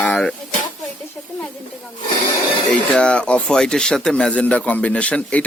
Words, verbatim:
আর এইটা অফ হোয়াইটের সাথে ম্যাজেন্টা কম্বিনেশন।